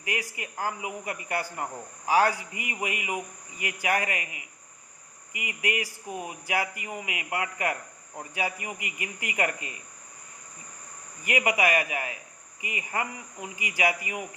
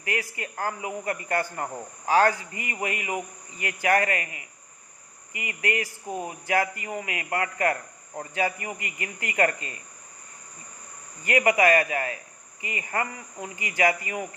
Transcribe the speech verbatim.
देश के आम लोगों का विकास ना हो। आज भी वही लोग ये चाह रहे हैं कि देश को जातियों में बांटकर और जातियों की गिनती करके ये बताया जाए कि हम उनकी जातियों